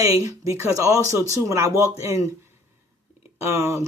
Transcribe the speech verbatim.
Because also too, when I walked in um,